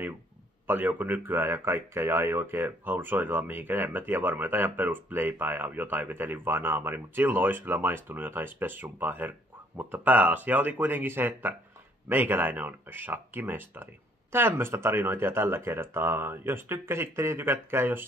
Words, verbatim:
niin paljon kuin nykyään ja kaikkea ja ei oikein halua soitella mihinkään. En mä tiedä varmaan jotain perusleipää ja jotain vetelin vaan naamani, mutta silloin olisi kyllä maistunut jotain spessumpaa herkkua. Mutta pääasia oli kuitenkin se, että meikäläinen on shakkimestari. Tämmöistä tarinoita tällä kertaa. Jos tykkäsitte, niin tykätkää. Jos